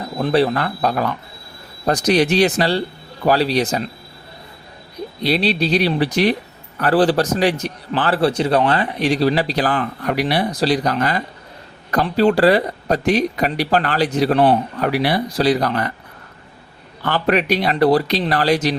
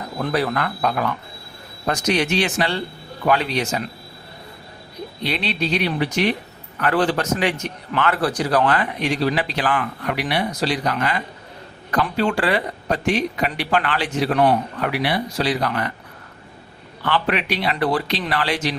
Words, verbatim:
One by ஒன்னாக பார்க்கலாம். First educational qualification. Any degree முடித்து அறுபது பர்சன்டேஜ் மார்க் வச்சுருக்கவங்க இதுக்கு விண்ணப்பிக்கலாம் அப்படின்னு சொல்லியிருக்காங்க. கம்ப்யூட்டரை பற்றி கண்டிப்பாக நாலேஜ் இருக்கணும் அப்படின்னு சொல்லியிருக்காங்க. Operating and working knowledge in